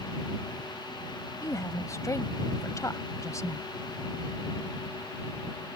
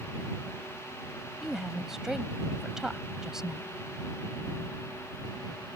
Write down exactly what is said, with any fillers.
You haven't strength for talk just now.